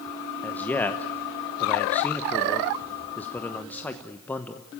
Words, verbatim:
As yet, what I have seen of her work is but an unsightly bundle.